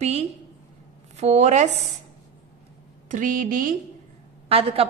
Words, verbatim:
P, four S, three D, அதுக்கு